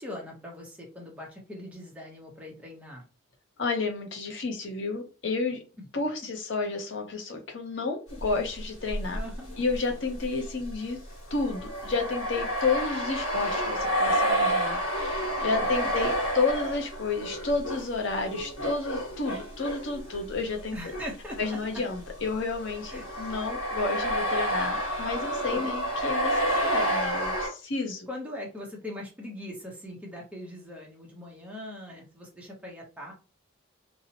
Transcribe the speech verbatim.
funciona pra você quando bate aquele desânimo pra ir treinar? Olha, é muito difícil, viu. Eu, por si só, já sou uma pessoa que eu não gosto de treinar, e Aham. eu já tentei, assim, de tudo. Já tentei todos os esportes que você possa imaginar. Já tentei todas as coisas, todos os horários, todo tudo, tudo, tudo, tudo, eu já tentei. Mas não adianta, eu realmente não gosto de treinar, mas eu sei, né, que é necessário, né, eu preciso. Quando é que você tem mais preguiça, assim, que dá aquele desânimo? De manhã, se você deixa pra ir à ta